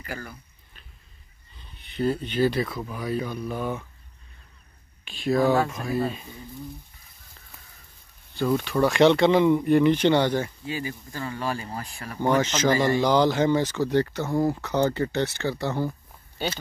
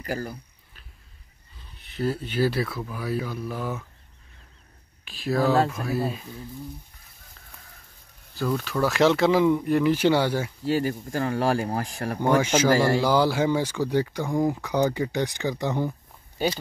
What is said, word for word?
कर लो। ये ये देखो भाई, अल्लाह क्या भाई, जरूर थोड़ा ख्याल करना ये नीचे ना आ जाए। ये देखो कितना लाल है, माशाल्लाह माशाल्लाह लाल है। मैं इसको देखता हूँ, खा के टेस्ट करता हूँ।